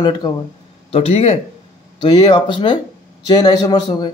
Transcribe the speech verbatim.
लटका हुआ है, तो ठीक है, तो ये आपस में चेन आइसोमर्स हो गए।